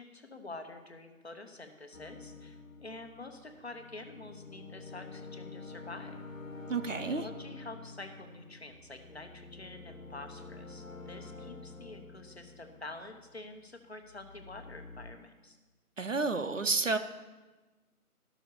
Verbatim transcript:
to the water during photosynthesis, and most aquatic animals need this oxygen to survive. Okay. Algae helps cycle nutrients like nitrogen and phosphorus. This keeps the ecosystem balanced and supports healthy water environments. Oh, so